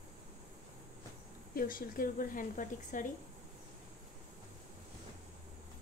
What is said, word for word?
Pure সিল্কের উপর hand batik sari.